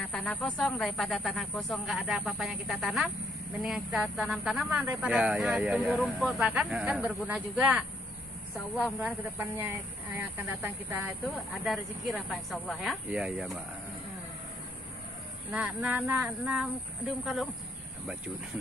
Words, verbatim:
Tanah kosong daripada tanah kosong nggak ada apa-apanya kita tanam, mendingan kita tanam tanaman daripada ya, ya, ya, tumbuh ya. rumput, bahkan ya. kan berguna juga. Insya Allah mudah-mudahan kedepannya yang akan datang kita itu ada rezeki lah Pak, Insya Allah ya. Iya iya Mak. Nah nah nah nah dium kalau bacun.